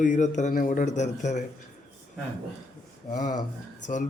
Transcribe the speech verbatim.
Hero ಥರನೇ ಓಡಾಡ್ತಾ ಇರ್ತಾರೆ. ಹಾಂ ಸ್ವಲ್ಪ